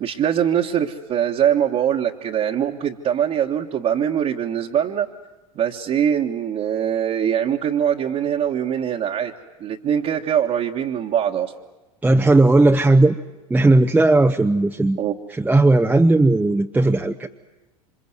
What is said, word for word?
مش لازم نصرف آه، زي ما بقول لك كده. يعني ممكن تمانية دول تبقى ميموري بالنسبة لنا، بس ايه ن- آه، يعني ممكن نقعد يومين هنا ويومين هنا عادي، الاتنين كده كده قريبين من بعض اصلا. طيب حلو، اقول لك حاجه. نحن نتلاقى في ال... في ال... اه في القهوه يا معلم ونتفق على الكلام.